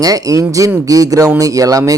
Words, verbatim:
engine key ground எல்லாமே